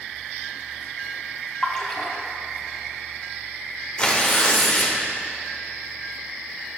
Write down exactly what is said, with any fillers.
(no speech)